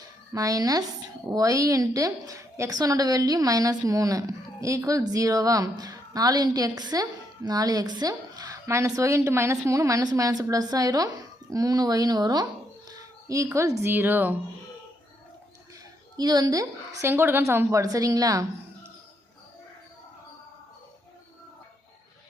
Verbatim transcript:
Minus Y into X ஒன்னோட value minus மூணு equal ஜீரோவா. நாலு இன்ட்டு எக்ஸு நாலு x minus Y into minus மூணு மைனஸ் மைனஸ் ப்ளஸ் ஆயிரும் மூணு ஒய்னு வரும் ஈக்குவல் ஜீரோ. இது வந்து செங்கோடுக்கான சமன்பாடு சரிங்களா.